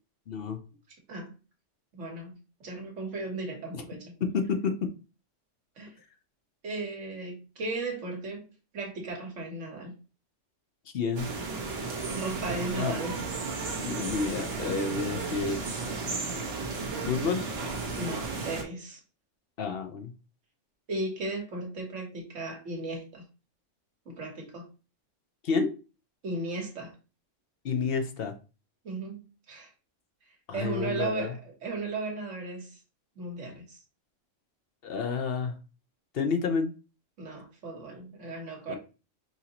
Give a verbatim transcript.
No. Ah, bueno, yo no me confundiré tampoco yo. Eh, ¿qué deporte practica Rafael Nadal? ¿Quién? Rafael Ah, Nadal. ni idea. Eh, voy a decir fútbol. No, tenis. Ah, bueno. ¿Y qué deporte practica Iniesta? ¿O practicó? ¿Quién? Iniesta. Iniesta. Ujú. Es Ay, uno de los, boludo. es uno de los ganadores mundiales. Ah, tenis también. No, fútbol. Ganó con Ah,